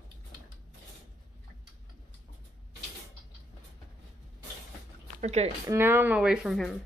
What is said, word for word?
Okay, now I'm away from him.